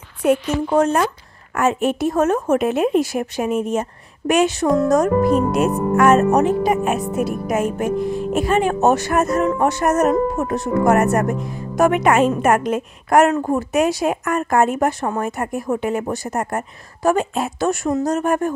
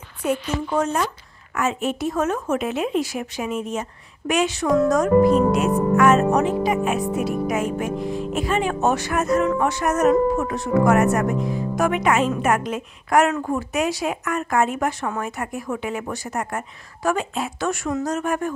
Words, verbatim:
Check in করলাম। আর এটি হলো হোটেলের রিসেপশন এরিয়া। বেশ সুন্দর, ভিনটেজ আর অনেকটা অ্যাস্থেটিক টাইপের। এখানে অসাধারণ অসাধারণ ফটোশ্যুট করা যাবে, তবে টাইম থাকলে, কারণ ঘুরতে এসে আর কারই বা সময় থাকে হোটেলে বসে থাকার। তবে এত সুন্দরভাবে